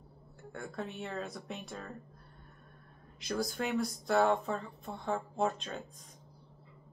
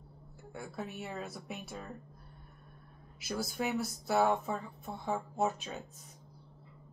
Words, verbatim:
career as a painter. She was famous uh, for, for her portraits.